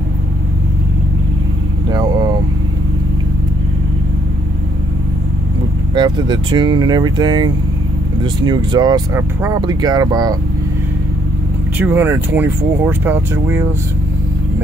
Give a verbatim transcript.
Now, um, after the tune and everything, this new exhaust, I probably got about two hundred twenty-four horsepower to the wheels.